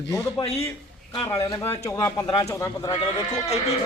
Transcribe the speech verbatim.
ਦੁੱਧ ਭਾਈ ਘਰ ਵਾਲਿਆਂ ਨੇ ਮੈਂ ਚੌਦਾਂ ਪੰਦਰਾਂ ਚੌਦਾਂ ਪੰਦਰਾਂ ਕਿਲੋ ਦੇਖੋ ਐਡੀ